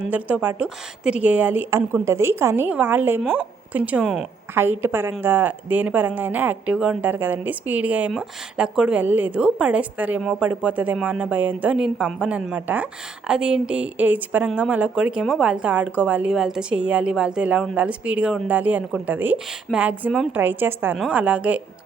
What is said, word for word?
అందరితో పాటు తిరిగేయాలి అనుకుంటుంది. కానీ వాళ్ళేమో కొంచెం హైట్ పరంగా దేని పరంగా అయినా యాక్టివ్గా ఉంటారు కదండి. స్పీడ్గా ఏమో లక్కోడు వెళ్ళలేదు, పడేస్తారేమో పడిపోతుందేమో అన్న భయంతో నేను పంపను అనమాట. అదేంటి ఏజ్ పరంగా మా లక్కోడికేమో వాళ్ళతో ఆడుకోవాలి, వాళ్ళతో చెయ్యాలి, వాళ్ళతో ఎలా ఉండాలి, స్పీడ్గా ఉండాలి అనుకుంటుంది. మ్యాక్సిమం ట్రై చేస్తాను అలాగే